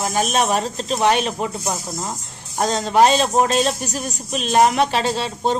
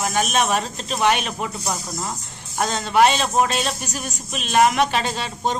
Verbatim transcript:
நல்லா வறுத்துட்டு வாயில் போட்டு பார்க்கணும். அது அந்த வாயில் போடையில் பிசு பிசுப்பு இல்லாமல் கடுகு பொறு